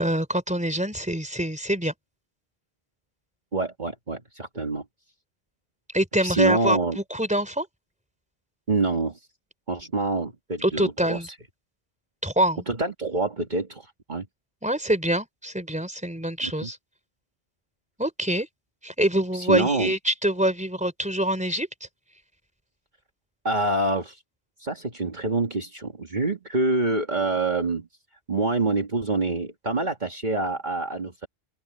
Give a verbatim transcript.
heu, quand on est jeune, c'est c'est c'est bien. Ouais, ouais, ouais, certainement. Et Et tu puis aimerais avoir sinon, heu, beaucoup d'enfants? non, franchement, peut-être Au deux ou trois, total, c'est trois, au hein? total trois peut-être, ouais. Ouais, c'est bien, c'est bien, c'est une bonne Mmh mh. chose. OK. Et vous vous Sinon, voyez tu te vois vivre toujours en Égypte? ah, ça c'est une très bonne question. Vu que, hem, moi et mon épouse, on est pas mal attachés à à à nos